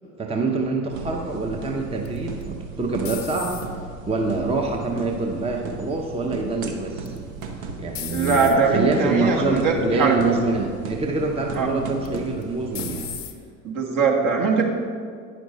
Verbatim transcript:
فتعملوا تمرين حركه ولا تعمل تدريب تحط له كمادات ساعه ولا راحه لما يفضل بقى خلاص ولا يدلل بس يعني لا ده خليها في المرحله الحركه المزمنه يعني كده كده انت عارف الموضوع ده مش هيجي بالمزمن يعني بالظبط ممكن